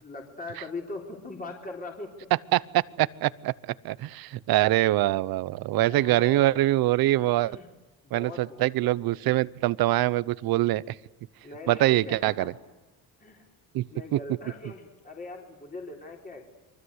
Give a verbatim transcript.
लगता है तभी तो बात कर रहा हूँ। अरे वाह वाह वाह, वैसे गर्मी वर्मी हो रही है बहुत। मैंने बहुत सोचा कि लोग गुस्से में तमतमाए हुए कुछ बोल लें। नहीं नहीं बताइए क्या नहीं। करें। नहीं गर... अरे यार मुझे लेना है क्या,